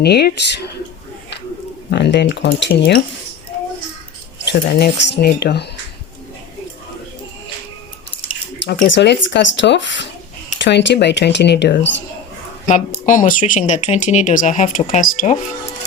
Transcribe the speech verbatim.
knit and then continue to the next needle. Okay, so let's cast off twenty by twenty needles. I'm almost reaching the twenty needles. I'll have to cast off.